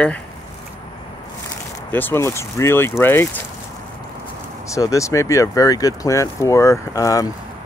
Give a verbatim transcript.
This one looks really great. So this may be a very good plant for um,